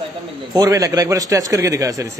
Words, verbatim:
Four way लग रहा है, एक बार स्ट्रेच करके दिखाया सर इसे।